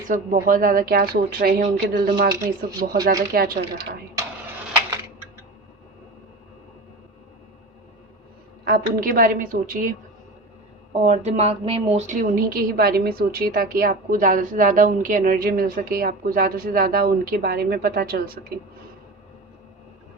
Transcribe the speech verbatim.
इस वक्त बहुत ज़्यादा क्या सोच रहे हैं, उनके दिल दिमाग में इस वक्त बहुत ज़्यादा क्या चल रहा है। आप उनके बारे में सोचिए और दिमाग में मोस्टली उन्हीं के ही बारे में सोचिए, ताकि आपको ज़्यादा से ज़्यादा उनकी एनर्जी मिल सके, आपको ज़्यादा से ज़्यादा उनके बारे में पता चल सके।